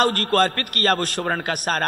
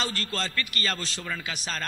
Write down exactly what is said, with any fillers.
जी को अर्पित किया वो सुवर्ण का सारा